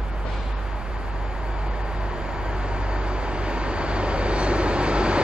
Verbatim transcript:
(no speech)